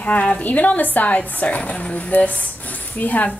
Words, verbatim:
Have, even on the sides, sorry, I'm gonna move this. We have